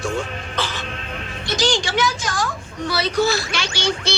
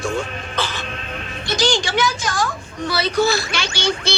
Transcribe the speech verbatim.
到啊！你竟然咁樣做，唔係啩？大件事